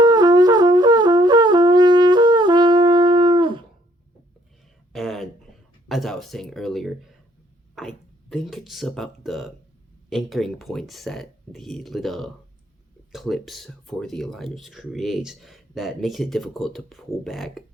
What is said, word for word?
And as I was saying earlier, I think it's about the anchoring points that the little clips for the aligners creates that makes it difficult to pull back